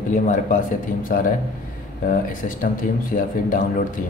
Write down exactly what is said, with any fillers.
के लिए हमारे पास ये थीम्स आ रहा है, सिस्टम थीम्स या फिर डाउनलोड थीम।